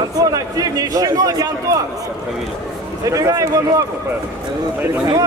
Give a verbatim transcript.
Антон, активнее, еще ноги, Антон! Забирай его ногу!